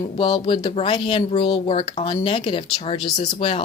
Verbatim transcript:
Well, would the right-hand rule work on negative charges as well?